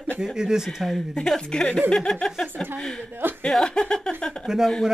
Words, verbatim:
It, it is a tiny bit easier. That's good. Just a tiny bit, though. Yeah. But now, when